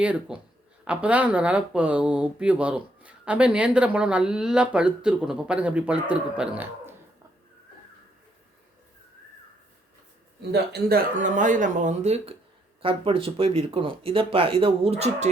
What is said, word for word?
இருக்கும். அப்போ தான் அந்த நல்லா உப்பி வரும். அதுமாதிரி நேந்திர பழம் நல்லா பழுத்துருக்கணும். இப்போ பாருங்கள், இப்படி பழுத்துருக்கு பாருங்கள். இந்த இந்த இந்த மாதிரி நம்ம வந்து கற்படிச்சு போய் இப்படி இருக்கணும். இதை ப இதை உரிச்சிட்டு